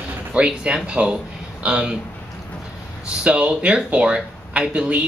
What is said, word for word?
For example, um, so therefore, I believe